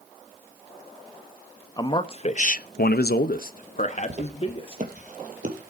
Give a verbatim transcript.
A markfish, one of his oldest, perhaps his biggest.